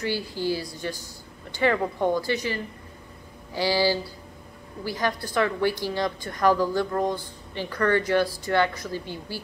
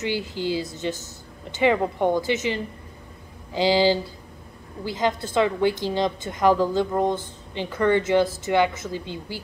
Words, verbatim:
He is just a terrible politician, and we have to start waking up to how the liberals encourage us to actually be weak